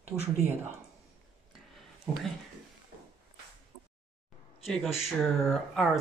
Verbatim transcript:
都是裂的。OK， 这个是二。